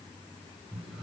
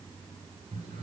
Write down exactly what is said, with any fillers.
(no speech)